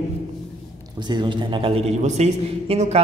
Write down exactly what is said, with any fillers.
vocês vão estar na galeria de vocês. E no caso